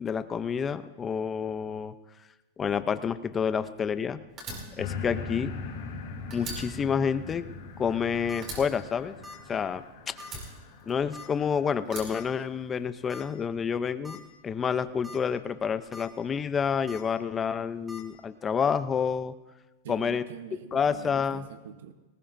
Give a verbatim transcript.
de la comida o, o en la parte más que todo de la hostelería, es que aquí muchísima gente come fuera, ¿sabes? O sea, no es como, bueno, por lo menos en Venezuela, de donde yo vengo, es más la cultura de prepararse la comida, llevarla al, al trabajo, comer en tu casa.